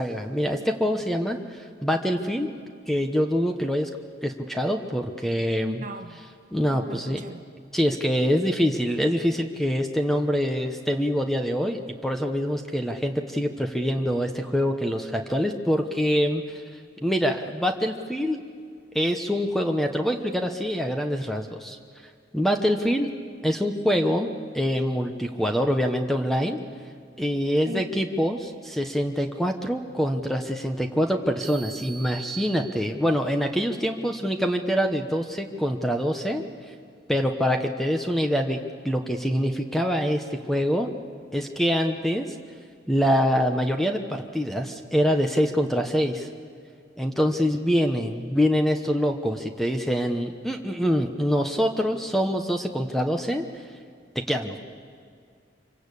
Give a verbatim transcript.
saga. Mira, este juego se llama Battlefield, que yo dudo que lo hayas escuchado porque, No, no, no lo pues sí, escuché. sí, es que es difícil, es difícil que este nombre esté vivo a día de hoy y por eso mismo es que la gente sigue prefiriendo este juego que los actuales porque, mira, Battlefield es un juego, mira, te lo voy a explicar así a grandes rasgos. Battlefield es un juego eh, multijugador, obviamente online, y es de equipos sesenta y cuatro contra sesenta y cuatro personas. Imagínate. Bueno, en aquellos tiempos únicamente era de doce contra doce, pero para que te des una idea de lo que significaba este juego, es que antes la mayoría de partidas era de seis contra seis. Entonces vienen, vienen estos locos y te dicen, "Mm, mm, mm, nosotros somos doce contra doce, te quedas.